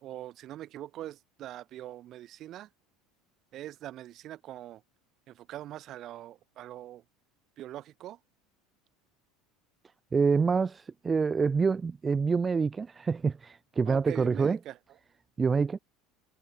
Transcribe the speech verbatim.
o si no me equivoco, es la biomedicina, es la medicina como enfocado más a lo, a lo biológico. Eh, más eh, es bio- es biomédica, que Ah, pena ok, te corrijo, ¿eh? biomédica. Biomédica.